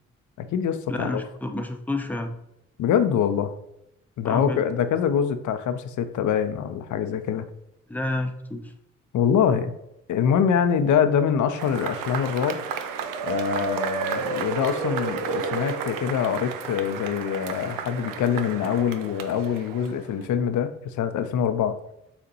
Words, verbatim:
اكيد يا اسطى لا، أنا تعرفه. شفته ما شفتوش فعلا. بجد والله. ده اه هو ك... بجد. ده كذا جزء بتاع خمسة ستة باين ولا حاجة زي كده. لا لا، ما شفتوش. والله. المهم يعني ده ده من اشهر الافلام الرعب. آه وده اصلا سمعت كده، قريت زي حد بيتكلم ان اول اول جزء في الفيلم ده في سنة ألفين وأربعة.